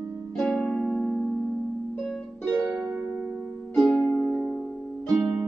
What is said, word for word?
(no speech)